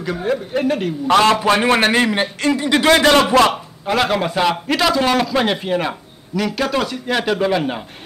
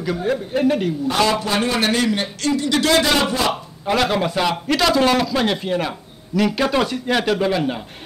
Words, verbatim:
ene de wu ah poani wona na imi nti do ndala poa ala kama sa ita to ngam kuma nya fiena ni nkato si ya te dollar na